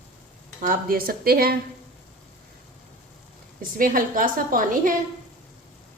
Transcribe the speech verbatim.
आप दे सकते हैं। इसमें हल्का सा पानी है